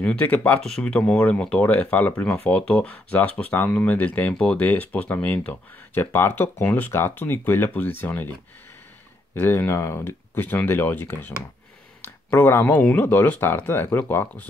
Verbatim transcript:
Inutile che parto subito a muovere il motore e fare la prima foto già spostandomi del tempo di spostamento, cioè parto con lo scatto di quella posizione lì. È una questione di logica, insomma. Programma uno, do lo start, eccolo qua,